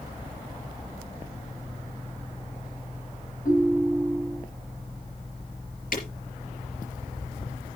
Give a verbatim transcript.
(no speech)